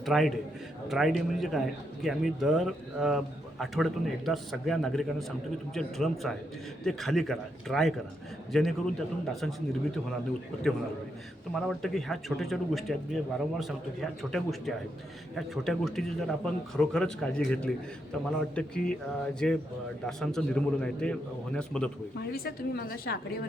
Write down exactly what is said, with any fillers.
Try day try day म्हणजे काय की आम्ही दर आठवड्यातून एकदा सगळ्या नागरिकांना सांगतो की तुमचे ड्रम्स आहेत ते खाली करा, ड्राय करा, जेणेकरून त्यातून डासांची निर्मिती होणार नाही, उत्पत्ती होणार नाही. तर मला वाटतं की ह्या छोट्या छोट्या गोष्टी आहेत, मी वारंवार सांगतो की ह्या छोट्या गोष्टी आहेत. ह्या छोट्या गोष्टीची जर आपण खरोखरच काळजी घेतली तर मला वाटतं की जे डासांचं निर्मूलन आहे ते होण्यास मदत होईल. महावीर सर, तुम्ही मागाशी आकडेवारी